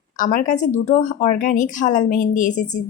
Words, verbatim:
আমার কাছে দুটো অর্গানিক হালাল মেহেন্দি এসেছে,